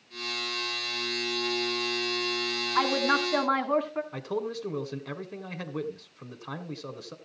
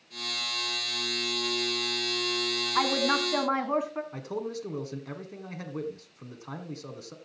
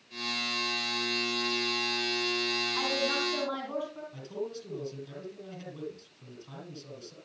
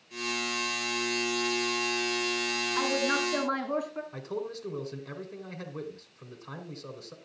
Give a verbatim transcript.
I would not sell my horse for... I told Mister Wilson everything I had witnessed from the time we saw the sun.